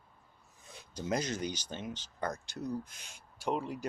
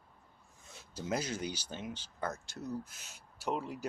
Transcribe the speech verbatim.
To measure these things are two totally different